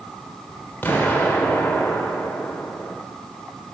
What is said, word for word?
(no speech)